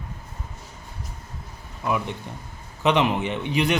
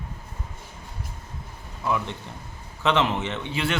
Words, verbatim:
और देखते हैं ख़त्म हो गया यूजेस